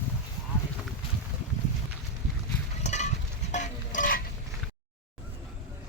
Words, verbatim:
(no speech)